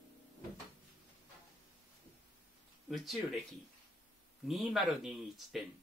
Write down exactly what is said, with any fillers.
宇宙歴 にせんにじゅういちてん